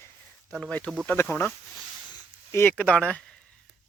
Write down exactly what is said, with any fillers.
ਤੁਹਾਨੂੰ ਮੈਂ ਇੱਥੋਂ ਬੂਟਾ ਦਿਖਾਉਣਾ। ਇਹ ਇੱਕ ਦਾਣਾ